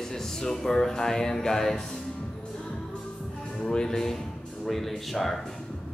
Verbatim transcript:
This is super high-end, guys. Really, really sharp.